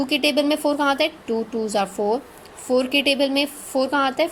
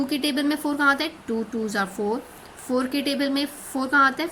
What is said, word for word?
to की table में four कहाँ आता है, to to tsar four, four के टेबल में फोर कहाँ आता है,